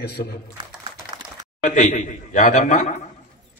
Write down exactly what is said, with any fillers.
Yadamma